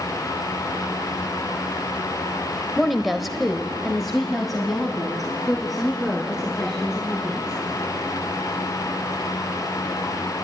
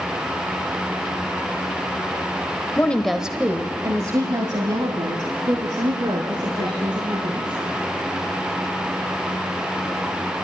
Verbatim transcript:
Morning doves coo, and the sweet notes of yellowbirds fill the smooth road with suggestions of happiness.